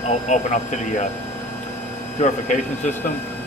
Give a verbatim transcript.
open up to the uh, purification system.